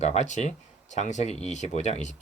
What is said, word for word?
같이 창세기 이십오 장 이십 절